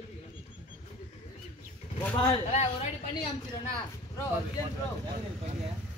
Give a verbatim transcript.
கோபால் ஒரு அடி பண்ணி காமிச்சிரோனா ப்ரோ ப்ரோ